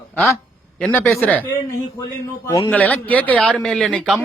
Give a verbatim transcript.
என்ன பேசுற? உங்களை எல்லாம் கேட்க யாருமே இல்லை.